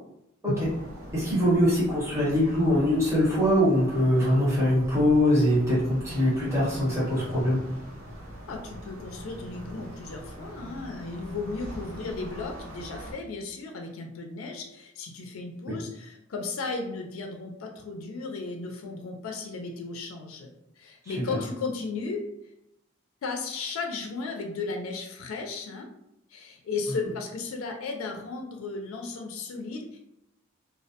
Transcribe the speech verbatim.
OK. Est-ce qu'il vaut mieux aussi construire l'igloo en une seule fois ou on peut vraiment faire une pause et peut-être continuer plus tard sans que ça pose problème? Ah, tu peux construire ton igloo en plusieurs fois, hein. Il vaut mieux couvrir les blocs déjà faits, bien sûr, avec un peu de neige, si tu fais une Oui. pause. Comme ça, ils ne deviendront pas trop durs et ne fondront pas si la météo change. Mais quand tu Super. continues, tasse chaque joint avec de la neige fraîche, hein, et ce, Mmh. parce que cela aide à rendre l'ensemble solide